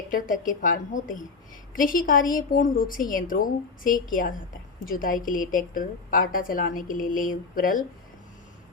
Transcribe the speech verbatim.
Hectare तक के farm होते हैं। कृषि कार्य पूर्ण रूप से यंत्रों से किया जाता है। जुताई के लिए ट्रैक्टर, आटा चलाने के लिए लेव, विरल,